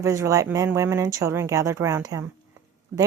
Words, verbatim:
Israelite men, women, and children gathered round him. They